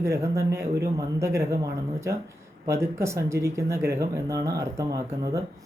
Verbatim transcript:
ഗ്രഹം തന്നെ ഒരു മന്ദഗ്രഹമാണെന്ന് വെച്ചാൽ പതുക്കെ സഞ്ചരിക്കുന്ന ഗ്രഹം എന്നാണ് അർത്ഥമാക്കുന്നത്.